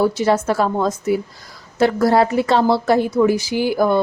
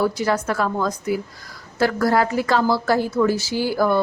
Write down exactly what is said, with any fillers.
रोजची जास्त कामं असतील तर घरातली कामं काही थोडीशी